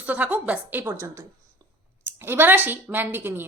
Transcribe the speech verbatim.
সুস্থ থাকুক, ব্যাস এই পর্যন্তই। এবার আসি ম্যান্ডিকে নিয়ে।